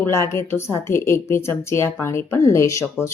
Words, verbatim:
લાગે તો સાથે એક બે ચમચી આ પાણી પણ લઈ શકો છો।